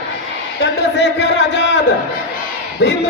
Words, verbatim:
Chandrashekhar Azad, Bhim